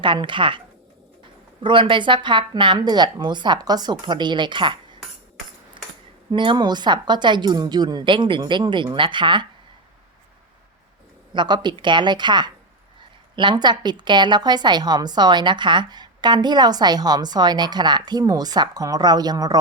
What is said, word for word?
กันค่ะรวนไปสักพักน้ำเดือดหมูสับก็สุกพอดีเลยค่ะเนื้อหมูสับก็จะหยุ่นหยุ่นเด้งดึงเด้งดึงนะคะเราก็ปิดแก๊สเลยค่ะหลังจากปิดแก๊สแล้วค่อยใส่หอมซอยนะคะการที่เราใส่หอมซอยในขณะที่หมูสับของเรายังร้อน